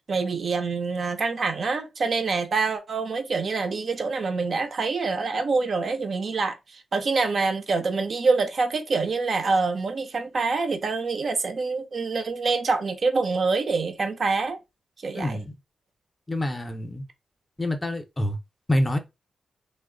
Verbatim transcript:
mày bị um, căng thẳng á, cho nên là tao mới kiểu như là đi cái chỗ nào mà mình đã thấy là nó đã vui rồi ấy thì mình đi lại. Còn khi nào mà kiểu tụi mình đi du lịch theo cái kiểu như là ờ muốn đi khám phá thì tao nghĩ là sẽ nên, nên chọn những cái vùng mới để khám phá, kiểu Ừ. vậy. Nhưng mà nhưng mà tao ừ, mày nói